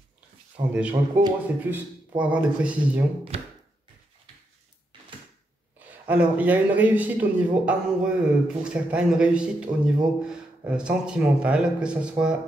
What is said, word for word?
Attendez, je recouvre, c'est plus pour avoir des précisions. Alors, il y a une réussite au niveau amoureux pour certains, une réussite au niveau euh, sentimental, que ce soit